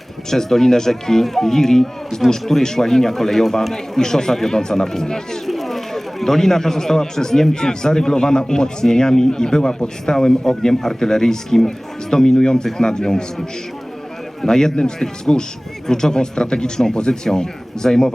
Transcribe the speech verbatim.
przez dolinę rzeki Liri, wzdłuż której szła linia kolejowa i szosa wiodąca na północ. Dolina ta została przez Niemców zaryglowana umocnieniami i była pod stałym ogniem artyleryjskim z dominujących nad nią wzgórz. Na jednym z tych wzgórz kluczową strategiczną pozycją zajmował